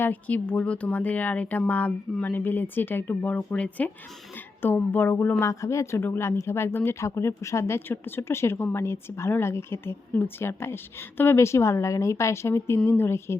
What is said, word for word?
আর কি বলবো তোমাদের। আর এটা মা মানে বেলেছে, এটা একটু বড় করেছে, তো বড়গুলো মা খাবে আর ছোটোগুলো আমি খাবো। একদম যে ঠাকুরের প্রসাদ দেয় ছোট্ট ছোট্ট সেরকম বানিয়েছি, ভালো লাগে খেতে লুচি আর পায়েস, তবে বেশি ভালো লাগে না। এই পায়েস আমি তিন দিন ধরে খেয়েছি।